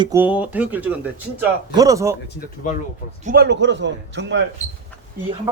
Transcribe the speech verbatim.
있고 태극기를 찍었는데 진짜 걸어서 네, 진짜 두 발로 걸었어요. 두 발로 걸어서 네. 정말 이 한